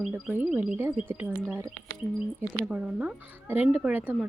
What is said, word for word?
கொண்டு போய் வெளியில் விற்றுட்டு வந்தார். எத்தனை பழம்னா ரெண்டு பழத்தை மட்டும்